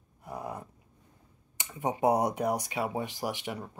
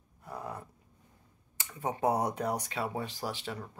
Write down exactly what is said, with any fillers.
uh, football, Dallas Cowboys slash Denver